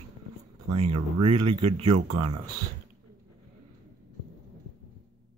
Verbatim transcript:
playing a really good joke on us.